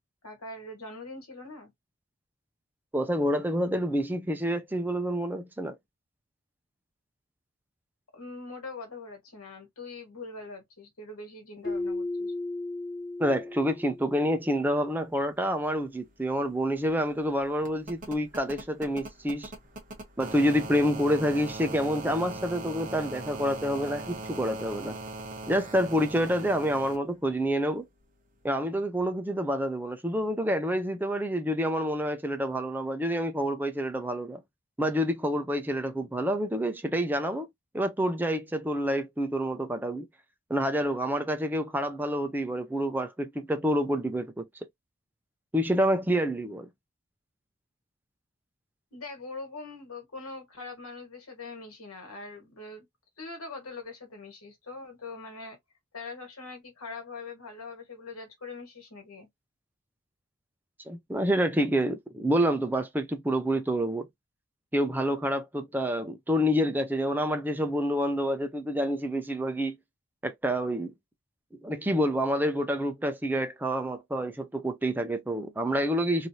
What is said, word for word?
কাকার জন্মদিন ছিল না? কথা ঘোরাতে, ঘোরাতে একটু বেশি ফেঁসে যাচ্ছিস বলে তোর মনে হচ্ছে না? উম মোটেও কথা ঘোরাচ্ছি না। তুই ভুলভাল ভাবছিস। তুই একটু বেশি চিন্তা ভাবনা করছিস। না দেখ, তোকে চিন- তোকে নিয়ে চিন্তা ভাবনা করাটা আমার উচিত। তুই আমার বোন হিসেবে আমি তোকে বারবার বলছি, তুই কাদের সাথে মিশছিস বা তুই যদি প্রেম করে থাকিস সে কেমন, আমার সাথে তোকে তার দেখা করাতে হবে না, কিচ্ছু করাতে হবে না। জাস্ট তার পরিচয়টা দে, আমি আমার মতো খোঁজ নিয়ে নেবো। আমি তোকে কোনো কিছুতে বাধা দেবো না, শুধু আমি তোকে অ্যাডভাইস দিতে পারি যে যদি আমার মনে হয় ছেলেটা ভালো না, বা যদি আমি খবর পাই ছেলেটা ভালো না, বা যদি খবর পাই ছেলেটা খুব ভালো, আমি তোকে সেটাই জানাবো। এবার তোর যা ইচ্ছা, তোর লাইফ তুই তোর মতো কাটাবি। মানে হাজার হোক, আমার কাছে কেউ খারাপ ভালো হতেই পারে, পুরো পার্সপেক্টিভটা তোর উপর ডিপেন্ড করছে। তুই সেটা আমায় ক্লিয়ারলি বল। দেখ, ওরকম ব- কোনো খারাপ মানুষদের সাথে আমি মিশি না। আর ব- তুইও তো কত লোকের সাথে মিশিস। তো তো মানে তারা সবসময় কি খারাপ হবে ভালো হবে সেগুলো জাজ করে মিশিস নাকি? আচ্ছা, না সেটা ঠিক। এ, বললাম তো পার্সপেক্টিভ পুরোপুরি তোর ওপর। কেউ ভালো খারাপ তো তা তোর নিজের কাছে। যেমন আমার যেসব বন্ধু বান্ধব আছে তুই তো জানিসই, বেশিরভাগই একটা ওই, মানে কি বলবো, আমাদের গোটা গ্রুপটা সিগারেট খাওয়া মদ খাওয়া এসব তো করতেই থাকে। তো আমরা এগুলোকে